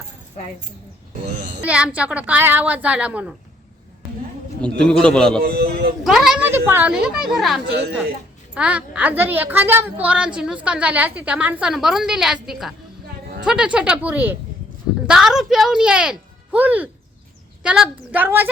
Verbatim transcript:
आमच्याकडे काय आवाज झाला म्हणून मग तुम्ही कुठं पळाला? घरामध्ये पळालो. हे काय घर आमच्या इथं? हा, आज जरी एखाद्या पोरांची नुकसान झाली असती त्या माणसानं भरून दिली असती का? छोट्या छोट्या पुरी दारू पिऊन येईल फुल त्याला दरवाजा